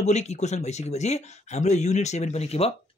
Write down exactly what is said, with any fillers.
hyperbolic equation भइसकेपछि हाम्रो unit seven पनि के भयो